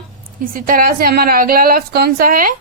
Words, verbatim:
इसी तरह से हमारा अगला लफ्ज कौन सा है?